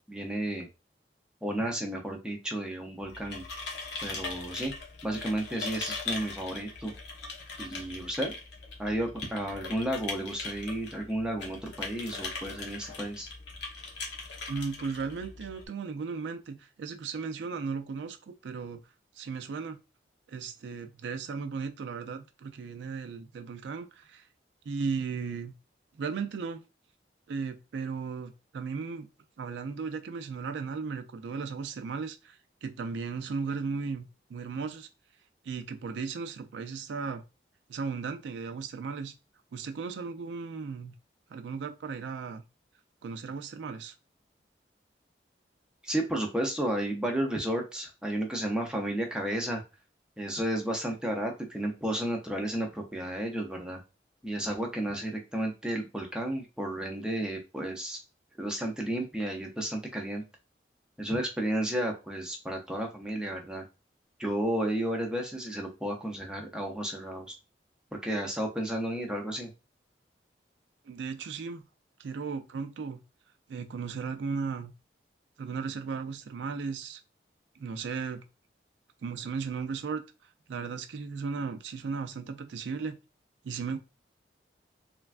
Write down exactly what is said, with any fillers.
viene o nace, mejor dicho, de un volcán. Pero sí, básicamente sí, ese es como mi favorito. ¿Y usted? ¿Ha ido a algún lago o le gustaría ir a algún lago en otro país o puede ser en este país? Mm, pues realmente no tengo ninguno en mente. Ese que usted menciona no lo conozco, pero sí me suena. Este, debe estar muy bonito, la verdad, porque viene del, del volcán. Y realmente no. Eh, pero también hablando, ya que mencionó el Arenal, me recordó de las aguas termales, que también son lugares muy, muy hermosos y que por dicha nuestro país está, es abundante de aguas termales. ¿Usted conoce algún, algún lugar para ir a conocer aguas termales? Sí, por supuesto, hay varios resorts. Hay uno que se llama Familia Cabeza. Eso es bastante barato y tienen pozas naturales en la propiedad de ellos, ¿verdad? Y es agua que nace directamente del volcán, por ende, pues es bastante limpia y es bastante caliente. Es una experiencia, pues, para toda la familia, ¿verdad? Yo he ido varias veces y se lo puedo aconsejar a ojos cerrados, porque ha estado pensando en ir o algo así. De hecho, sí, quiero pronto eh, conocer alguna, alguna reserva de aguas termales, no sé, como usted mencionó, un resort. La verdad es que sí suena, sí suena bastante apetecible y sí me